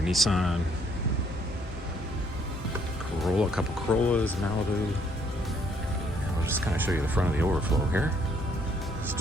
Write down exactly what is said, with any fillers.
Nissan Corolla, a couple Corollas, Malibu. And I'll just kind of show you the front of the overflow here.